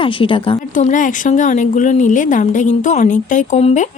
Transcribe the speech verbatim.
আশি টাকা। আর তোমরা একসঙ্গে অনেকগুলো নিলে দামটা কিন্তু অনেকটাই কমবে।